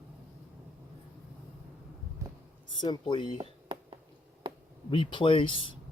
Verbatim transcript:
simply replace